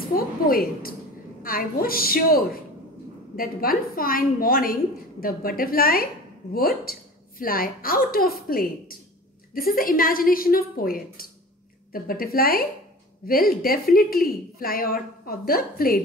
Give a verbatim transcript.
For poet, I was sure that one fine morning the butterfly would fly out of plate. This is the imagination of poet. The butterfly will definitely fly out of the plate.